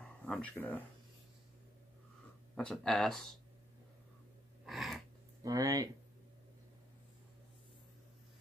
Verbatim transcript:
I'm just gonna, that's an S. Alright.